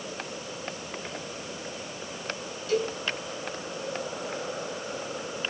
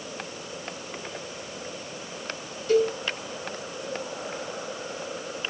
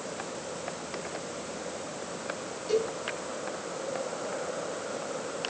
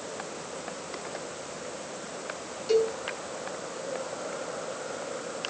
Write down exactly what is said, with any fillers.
(no speech)